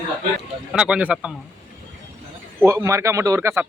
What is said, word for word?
அண்ணா கொஞ்சம் சத்தமா மறக்காம மட்டும் ஒருக்கா சத்தம்